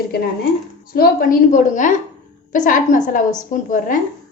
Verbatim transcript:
இருக்கேன் நான். ஸ்லோ பண்ணின்னு போடுங்க. இப்போ சாட் மசாலா ஒரு ஸ்பூன் போடுறேன்.